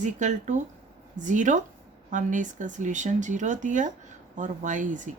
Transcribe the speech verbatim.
is equal to zero, हमने इसका solution zero दिया और y इज